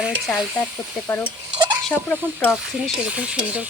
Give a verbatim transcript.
চালটা অ্যাড করতে পারো, সব রকম টক জিনিস এরকম সুন্দর